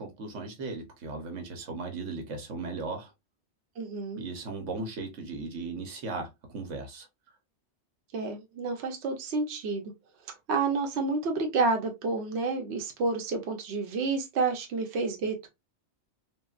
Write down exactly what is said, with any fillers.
conclusões dele, porque obviamente é seu marido, ele quer ser o melhor. Uhum. E esse é um bom jeito de de iniciar a conversa. É, não, faz todo sentido. Ah, nossa, muito obrigada por, né, expor o seu ponto de vista, acho que me fez ver